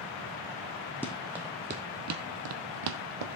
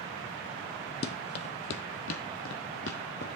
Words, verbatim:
(no speech)